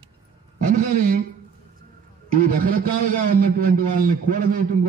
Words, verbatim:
అందుకని ఈ రకరకాలుగా ఉన్నటువంటి వాళ్ళని కూడదీయటం